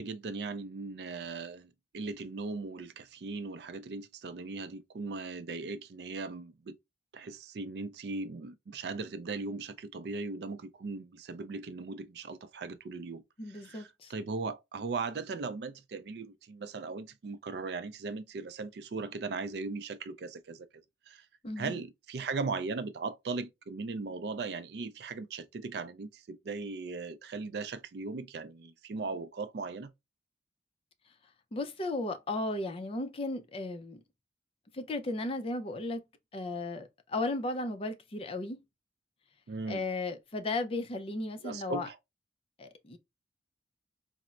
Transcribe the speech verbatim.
جدًا يعني إن آه، قلة النوم والكافيين والحاجات اللي أنتِ بتستخدميها دي تكون مضايقاكِ، إن هي بتحسي إن أنتِ مش قادرة تبدئي اليوم بشكل طبيعي، وده ممكن يكون بيسبب لِك إن مودِك مش ألطف حاجة طول اليوم. بالضبط. طيب هو هو عادةً لمّا أنتِ بتعملي روتين مثلًا أو أنتِ مقررة، يعني أنتِ زي ما أنتِ رسمتِ صورة كده أنا عايزة يومي شكله كذا، كذا، كذا. اهم. هل في حاجة معيّنة بتعطّلِك من الموضوع ده؟ يعني إيه، في حاجة بتشتتِك عن إن أنتِ تبدئي تخلّي ده شكل يومِك، يعني في معوقات معيّنة؟ بُص هو آه، يعني ممكن آمم، فكرة إن أنا زي ما باقول لك آآ، أولًا باقعد على الموبايل كتير أوي. إمم. آآ، فده بيخلّيني ده مثلًا لو ع الصبح؟ ي